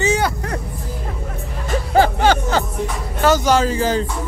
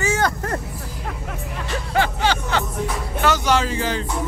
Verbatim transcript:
I'm sorry guys.